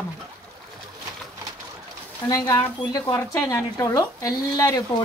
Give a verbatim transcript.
അങ്ങനെ പുല്ല് കുറച്ചേ ഞാൻ ഇട്ടുള്ളൂ. എല്ലാവരും ഇപ്പോൾ